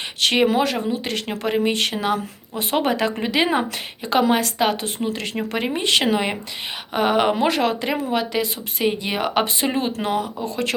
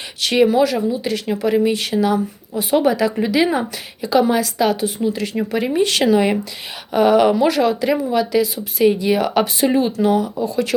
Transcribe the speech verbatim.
чи може внутрішньо переміщена особа, так, людина, яка має статус внутрішньо переміщеної, може отримувати субсидії. Абсолютно хочу